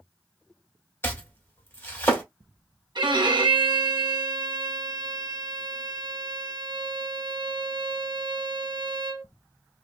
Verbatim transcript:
(no speech)